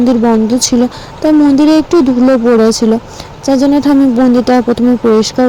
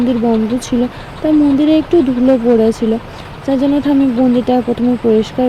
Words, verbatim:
মন্দির বন্ধ ছিল, তাই মন্দিরে একটু ধুলো পড়েছিল, যার জন্য ঠাম্মি মন্দিরটা প্রথমে পরিষ্কার